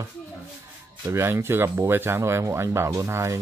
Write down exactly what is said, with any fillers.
Tại vì anh chưa gặp bố bé Tráng đâu, em hộ anh bảo luôn hai anh